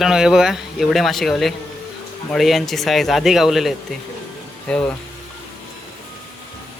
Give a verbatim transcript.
हे बघा एवढे मासे गावले. मळयांची साईज आधी गावलेले आहेत ते. हे बघा